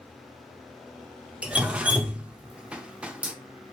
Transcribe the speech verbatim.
(no speech)